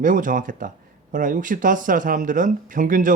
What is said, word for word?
매우 정확했다. 그러나 육십다섯 살 사람들은 평균적으로